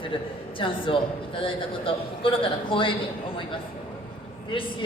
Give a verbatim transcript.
するチャンスをいただいたこと、心から光栄に思います。